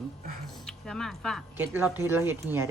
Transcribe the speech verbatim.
เชื่อมาฝากเก็ดเราเทเราเห็ดเหี่ย